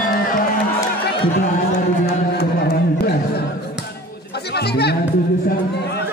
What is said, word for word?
Kita ada di belakang Bapak Wahyu. Masing-masing,